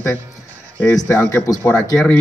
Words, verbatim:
Este, aunque pues por aquí arriba